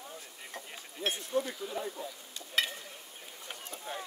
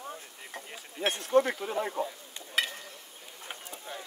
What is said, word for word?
Jesi s objektu, ne daleko.